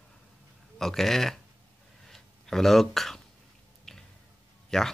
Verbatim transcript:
Okay, have a look. Yeah,